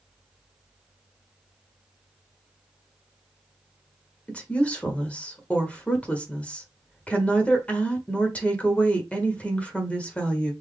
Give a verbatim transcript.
Its usefulness or fruitlessness can neither add nor take away anything from this value.